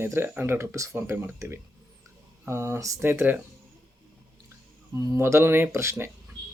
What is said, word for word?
ಸ್ನೇಹಿತರೆ hundred rupees PhonePe ಮಾಡ್ತೀವಿ. ಸ್ನೇಹಿತರೆ, ಮೊದಲನೇ ಪ್ರಶ್ನೆ,